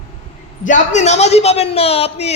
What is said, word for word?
যে আপনি নামাজি পাবেন না, আপনি